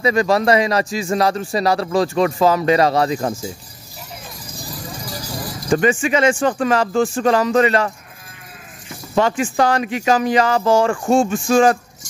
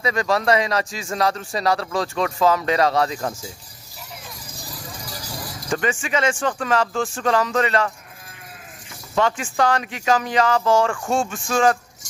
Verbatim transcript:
बंदा है ना चीज नादर से नादर बलोच कोट फार्म डेरा गाजी खान से। तो बेसिकली इस वक्त मैं आप दोस्तों को अल्हम्दुलिल्लाह पाकिस्तान की कामयाब और खूबसूरत